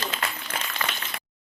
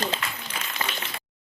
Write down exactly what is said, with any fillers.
(no speech)